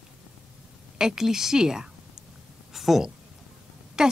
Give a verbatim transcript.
Εκκλησία. Full.